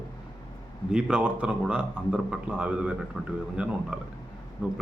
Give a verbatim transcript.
నీ ప్రవర్తన కూడా అందరి పట్ల ఆ విధమైనటువంటి విధంగానే ఉండాలి. నువ్వు